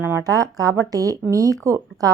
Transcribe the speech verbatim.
అన్నమాట. కాబట్టి మీకు